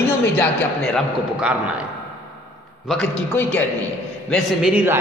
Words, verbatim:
में जाके अपने रब को पुकारना है, वक्त की कोई कैद नहीं है। वैसे मेरी राय